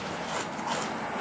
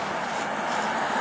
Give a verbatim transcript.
(no speech)